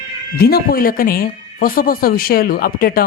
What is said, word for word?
ದಿನ ಪೋಯ್ಲಕ್ಕನೆ ಹೊಸ ಹೊಸ ವಿಷಯಾಲು ಅಪ್ಡೇಟ್